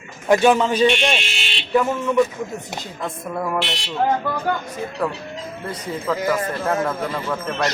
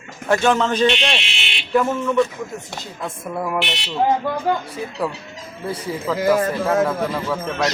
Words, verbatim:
একজন মানুষের সাথে কেমন অনুভব করতেছিস? আসসালামু আলাইকুম। শীত তো বেশি করতেছে, ঠান্ডার জন্য করতে বাইরে